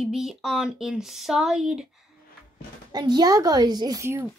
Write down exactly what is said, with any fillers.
be on inside. And yeah guys, if you